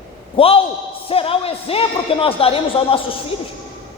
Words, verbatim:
Qual será o exemplo que nós daremos aos nossos filhos?